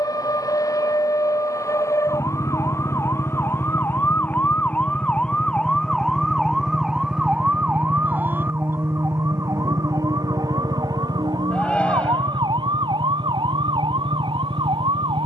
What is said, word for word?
(no speech)